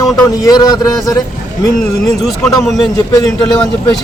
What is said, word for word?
ఉంటావు, నీ ఏ రాత్రి అయినా సరే మేము నేను చూసుకుంటాము, మేము చెప్పేది వింటలేవు అని చెప్పేసి